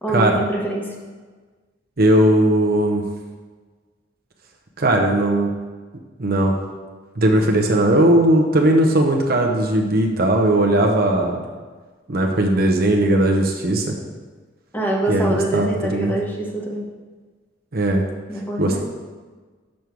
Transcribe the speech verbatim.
Ou não tem Cara, preferência? eu. Cara, não. Não. Não tem preferência, não. Eu também não sou muito cara dos gibi e tal. Eu olhava na época de desenho Liga da Justiça. Ah, eu E aí eu gostava das gostava desenhos da Liga da também. Justiça também. É. Era bom Gost... demais.